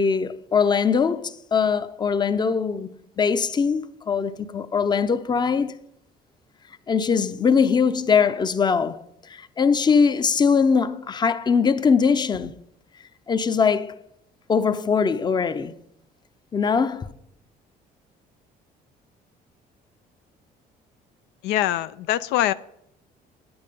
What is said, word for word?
Orlando, uh, Orlando based team called, I think, Orlando Pride, and she's really huge there as well. And she's still in high, in good condition, and she's like over forty already. You know? Yeah, that's why